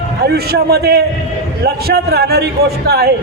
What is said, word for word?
आयुष्यामध्ये लक्षात राहणारी गोष्ट आहे।